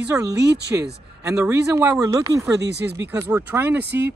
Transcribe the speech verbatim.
These are leeches. And the reason why we're looking for these is because we're trying to see